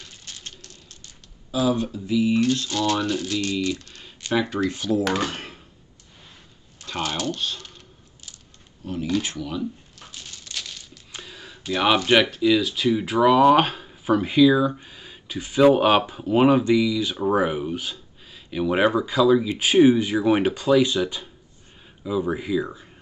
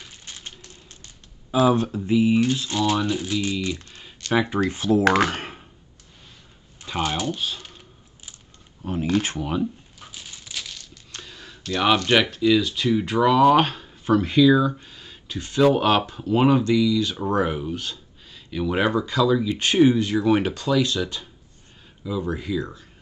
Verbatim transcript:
of these on the factory floor tiles on each one. The object is to draw from here to fill up one of these rows, and whatever color you choose, you're going to place it over here.